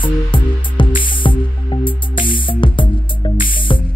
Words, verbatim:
(no speech)